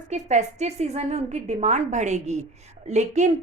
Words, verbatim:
के festive season में उनकी डिमांड बढ़ेगी, लेकिन